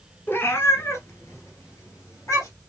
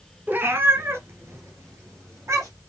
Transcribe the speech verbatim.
(no speech)